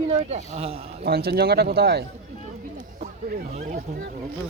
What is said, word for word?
কাঞ্চনজঙ্ঘাটা কোথায়?